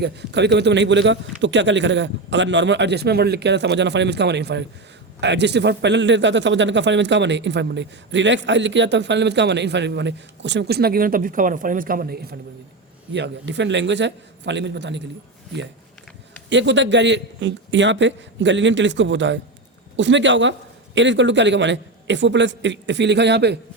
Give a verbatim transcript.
कभी कभी तुम नहीं बोलेगा तो क्या क्या लिखा रहेगा। अगर नॉर्मल एडजस्टमेंट वर्ड लिख के समझ जाना फाइनल इमेज कहाँ बने इनफाइनाइट, एडजस्टिव वर्ब पहले लेता था समझ जाने का फाइनल इमेज कहाँ बने इनफाइनाइट बने, रिलैक्स आई लिख के जाता फाइनल इमेज कहाँ बने इनफाइनाइट बने, क्वेश्चन कुछ ना गिवन तब भी कहाँ फाइनल इमेज कहाँ बने इनफाइनाइट बने। ये आ गया डिफरेंट लैंग्वेज है फाइनल इमेज बताने के लिए। ये है एक होता है यहाँ पे गैलीलियन टेलीस्कोप होता है, उसमें क्या होगा एल इक्वल टू क्या लिखा मैंने F O plus F E लिखा यहाँ पे